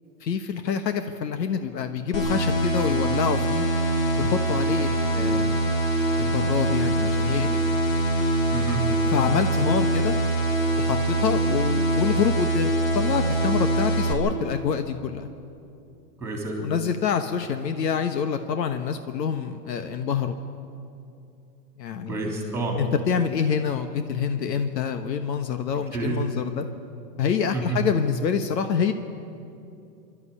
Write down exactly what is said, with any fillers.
في في الح حاجة في الفلاحين بيبقى بيجيبوا خشب كده ويولّعوا فيه ويحطّوا عليه ال البرّاد يعني عشان يقلي. اهم. فعملت نار كده وحطيتها و والغروب قدّامي، طلّعت الكاميرا بتاعتي صوّرت الأجواء دي كلّها. كويس أوي. ونزّلتها على السوشيال ميديا، عايز أقول لك طبعًا الناس كلّهم آآ انبهروا. يعني كويس، أنت طبعًا. بتعمل إيه هنا وجيت الهند إمتى وإيه المنظر ده ومش إيه أوكي. المنظر ده؟ فهي أحلى حاجة اهم. بالنسبة لي الصراحة هي